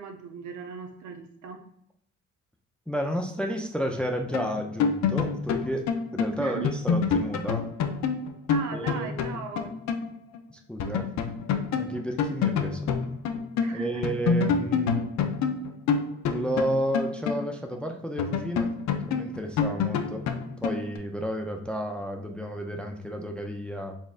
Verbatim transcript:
aggiungere alla nostra lista? Beh, la nostra lista c'era già aggiunto, perché in realtà la lista l'ho tenuta. Ah, dai, bravo. Scusa, anche per chi mi ha preso. E... L'ho... ci ho lasciato Parco delle Fucine, che mi interessava molto. Poi però in realtà dobbiamo vedere anche la tua caviglia